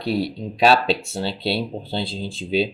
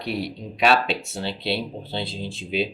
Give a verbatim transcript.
que em CAPEX, né, que é importante a gente ver